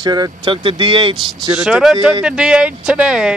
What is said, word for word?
Should have took the D H. Should have took, took the D H today.